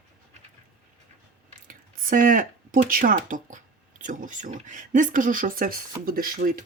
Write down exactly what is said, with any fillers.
Це початок цього всього. Не скажу, що це все буде швидко.